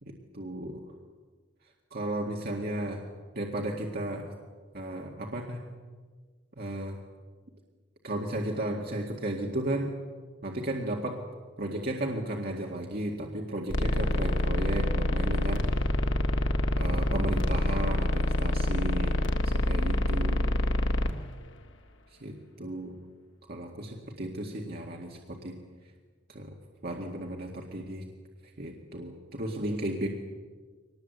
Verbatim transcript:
Itu kalau misalnya daripada kita eh, apa nah eh, kalau misalnya kita bisa ikut kayak gitu kan, nanti kan dapat proyeknya kan bukan ngajar lagi, tapi proyeknya kan proyek-proyek bermain dengan eh, pemerintahan, administrasi, bisa kayak gitu. Gitu. Kalau aku seperti itu sih nyaranin seperti ke Fani benar-benar terdidik gitu. Terus link ke I P